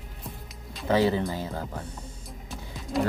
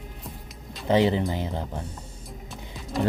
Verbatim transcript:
tayo rin mahirapan.